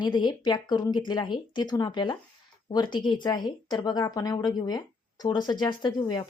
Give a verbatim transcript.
आणि हे पॅक करून घेतलेलं आहे तिथून आपल्याला वरती घ्यायचं आहे. तर बघा आपण एवढं घेऊया, थोडंसं जास्त घेऊया.